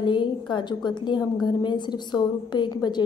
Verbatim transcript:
काजू कतली हम घर में सिर्फ सौ रुपये की बजट